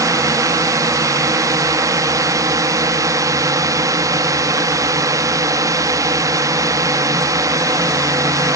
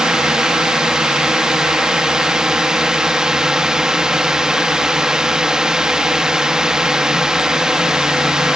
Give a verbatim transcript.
(no speech)